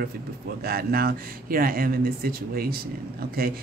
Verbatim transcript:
perfect before God. Now here I am in this situation, okay?